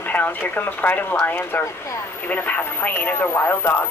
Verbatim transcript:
pounds. Here come a pride of lions or even a pack of hyenas or wild dogs.